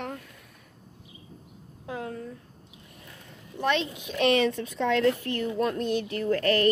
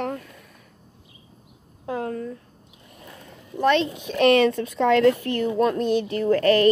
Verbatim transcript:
Um, like and subscribe if you want me to do a